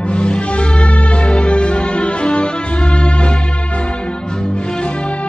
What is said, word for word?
(no speech)